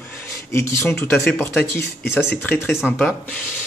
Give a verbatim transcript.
et qui sont tout à fait portatifs. Et ça, c'est très très sympa.